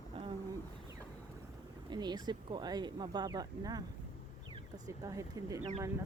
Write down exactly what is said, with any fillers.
um, iniisip ko ay mababa na kasi kahit hindi naman na